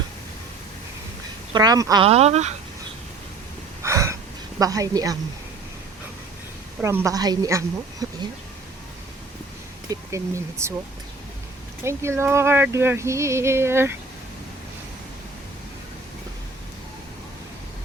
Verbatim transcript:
from a bahay ni Amo. From bahay ni Amo. Ayan. fifteen minutes walk. Thank you, Lord. We're here.